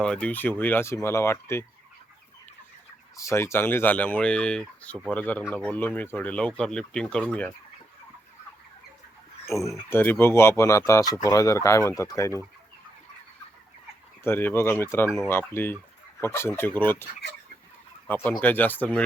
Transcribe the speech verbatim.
दिवशी होईल अशी मला वाटते. साई चांगली झाल्यामुळे सुपरवायझरांना बोललो मी थोडी लवकर लिफ्टिंग करून घ्या. तरी बघू आपण आता सुपरवायझर काय म्हणतात काय नाही. तरी बघा मित्रांनो, आपली पक्ष्यांची ग्रोथ आपण काही जास्त मिळ